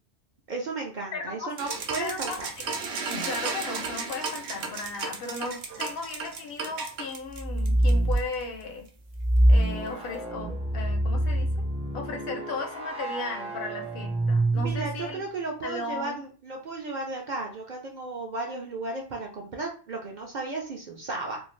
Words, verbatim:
Eso me encanta, eso no puede faltar. Claro que no, eso no puede faltar para nada, pero no tengo bien definido quién, quién puede eh, ofrecer, o, eh, ¿cómo se dice? Ofrecer todo ese material para la fiesta. No Mira, sé yo si creo que lo puedo lo... llevar, lo puedo llevar de acá. Yo acá tengo varios lugares para comprar, lo que no sabía si se usaba.